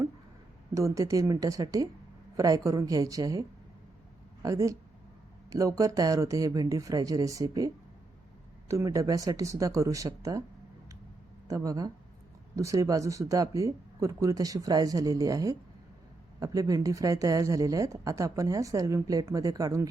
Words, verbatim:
दोन ते तीन मिनटासाठी फ्राय करून घ्यायची आहे। अगदी लवकर तयार होते हे भेंडी फ्रायची रेसिपी। तुम्ही डब्यासाठी सुद्धा करू शकता। तर बघा दुसरी बाजूसुद्धा आपली कुरकुरीत अशी फ्राय झालेली आहे। आपले भेंडी फ्राय तयार झालेले आहेत। आता आपण ह्या सर्विंग प्लेटमध्ये काढून